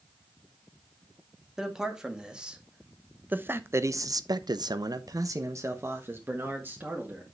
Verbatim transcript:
But apart from this, the fact that he suspected someone of passing himself off as Bernard startled her.